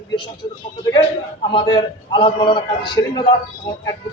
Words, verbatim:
সংসদের পক্ষ থেকে আমাদের আলহাজ মাওলানা কাজী সেলিম দাদা এবং